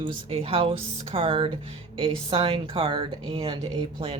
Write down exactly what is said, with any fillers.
use a house card, a sign card, and a plan